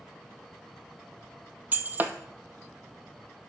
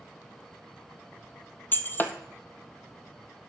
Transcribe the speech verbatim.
(no speech)